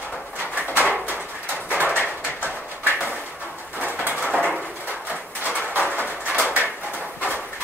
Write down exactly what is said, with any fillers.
(no speech)